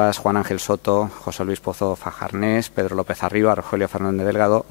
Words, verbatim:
Juan Ángel Soto, José Luis Pozo Fajarnés, Pedro López Arriba, Rogelio Fernández Delgado